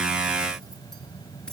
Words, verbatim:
(no speech)